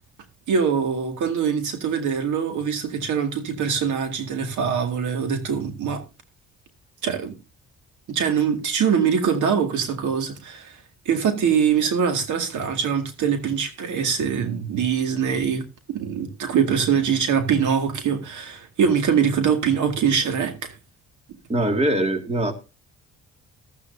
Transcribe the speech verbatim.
Io quando ho iniziato a vederlo ho visto che c'erano tutti i personaggi delle favole, ho detto, ma cioè, cioè, non- ti giuro non mi ricordavo questa cosa. E infatti mi sembrava stra strano, c'erano tutte le principesse Disney, mh, quei personaggi, c'era Pinocchio. Io mica mi ricordavo Pinocchio in Shrek. No, è vero, no.